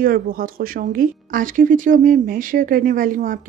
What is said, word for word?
और बहुत खुश होंगी। आज की वीडियो में मैं शेयर करने वाली हूँ आपके